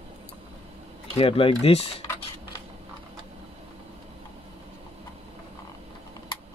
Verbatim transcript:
here like this.